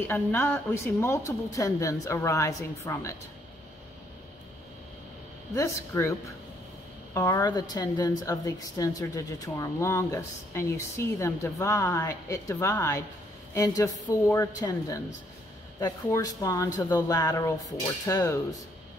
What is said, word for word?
Another, we see multiple tendons arising from it. This group are the tendons of the extensor digitorum longus, and you see them divide, it divide into four tendons that correspond to the lateral four toes.